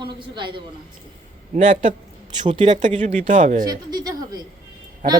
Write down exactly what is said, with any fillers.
কোনো কিছু গায়ে দেব না আজকে। না একটা সুতির একটা কিছু দিতে হবে। সে তো দিতে হবে। একটা